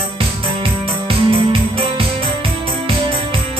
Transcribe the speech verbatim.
(no speech)